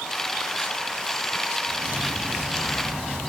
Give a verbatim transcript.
(no speech)